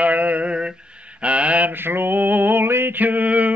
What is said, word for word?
and slowly to